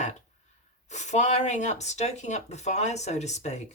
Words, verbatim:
firing up, stoking up the fire, so to speak.